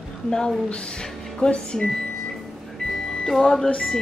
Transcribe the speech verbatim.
na luz. Ficou assim, todo assim.